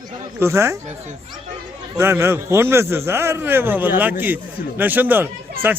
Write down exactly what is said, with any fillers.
কোথায়? তাই না, ফোন মেসেজ। আরে বাবা লাকি না, সুন্দর।